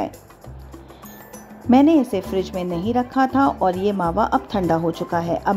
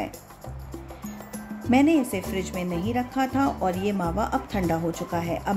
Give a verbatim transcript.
मैंने इसे फ्रिज में नहीं रखा था और ये मावा अब ठंडा हो चुका है। अब